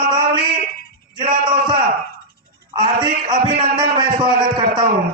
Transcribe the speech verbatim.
जिला दौसा हार्दिक अभिनंदन मैं स्वागत करता हूं।